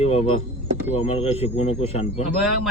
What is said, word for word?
बाबा तू आम्हाला काय शिकवू नको शानपण.